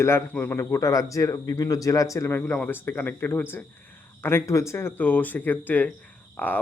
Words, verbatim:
জেলার মানে গোটা রাজ্যের বিভিন্ন জেলার ছেলেমেয়েগুলো আমাদের সাথে কানেক্টেড হয়েছে কানেক্ট হয়েছে তো সেক্ষেত্রে